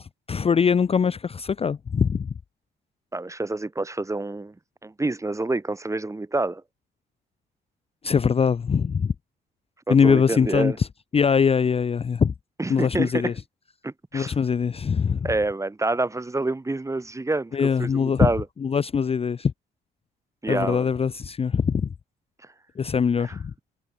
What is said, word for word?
preferia nunca mais ficar ressacado. Ah, mas pensa assim, podes fazer um, um business ali com cerveja limitada. Isso é verdade. Eu nem bebo assim tanto. Yeah, yeah, yeah, yeah, yeah. Mas acho umas ideias. Mudaste umas ideias. É, mano, dá, dá para fazer ali um business gigante. Yeah, muda, mudaste umas ideias. Yeah. É verdade, é verdade, sim senhor. Esse é melhor.